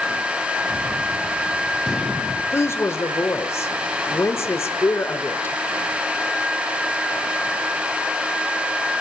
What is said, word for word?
Whose was the voice? Whence his fear of it?